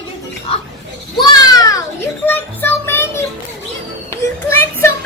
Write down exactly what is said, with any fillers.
Wow, you collect so many. You, you collect so